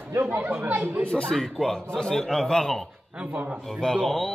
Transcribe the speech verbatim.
Ça c'est quoi? Ça c'est un varan. Un varan. Un varan.